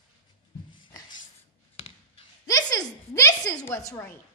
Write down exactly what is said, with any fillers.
This is, this is what's right.